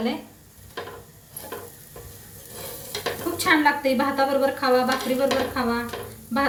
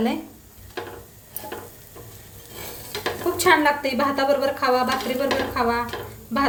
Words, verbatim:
खूप छान लागते. भाताबरोबर खावा, भाकरी बरोबर खावा. भात